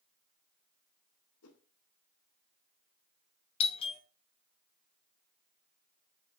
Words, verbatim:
(no speech)